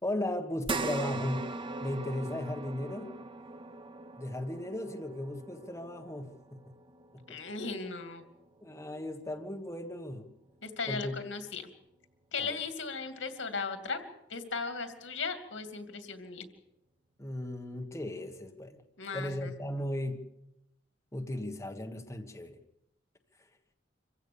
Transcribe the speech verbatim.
Hola, busco trabajo. ¿Le interesa dejar dinero? ¿Dejar dinero si lo que busco es trabajo? Ay, no. Ay, está muy bueno. Esta ya lo Porque, conocía. ¿Qué a le ver, dice una impresora a otra? ¿Esta hoja es tuya o es impresión mía? mm, sí, ese es bueno. Pero ya Ajá. está muy utilizado, ya no es tan chévere.